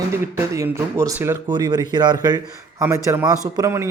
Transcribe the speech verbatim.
விட்டது என்றும் ஒரு சிலர் கூறி வருகிறார்கள். அமைச்சர் மா சுப்பிரமணியன்